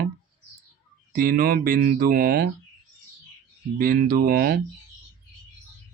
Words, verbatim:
तीनों बिंदुओं बिंदुओं